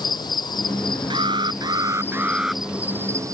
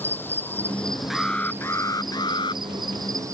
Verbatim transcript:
(no speech)